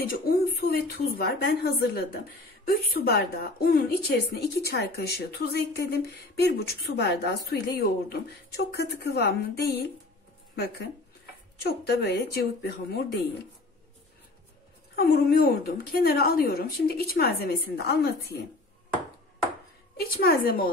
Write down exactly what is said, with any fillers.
Sadece un, su ve tuz var. Ben hazırladım. üç su bardağı unun içerisine iki çay kaşığı tuz ekledim. bir buçuk su bardağı su ile yoğurdum. Çok katı kıvamlı değil. Bakın. Çok da böyle cıvık bir hamur değil. Hamurumu yoğurdum. Kenara alıyorum. Şimdi iç malzemesini de anlatayım. İç malzeme